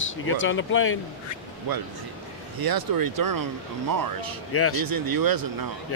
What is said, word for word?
He gets well, on the plane. Well, he has to return on, on March. Yes. He's in the U S now. Yeah.